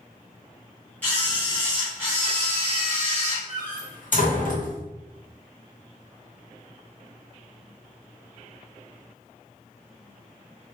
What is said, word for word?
(no speech)